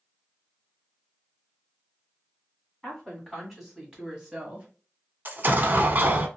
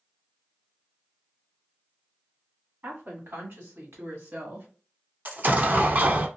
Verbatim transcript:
Half unconsciously to herself.